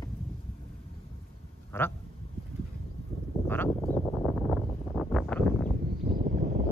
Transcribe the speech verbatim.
あらあら